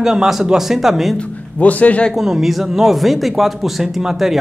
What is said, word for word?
argamassa do assentamento, você já economiza noventa e quatro por cento de material.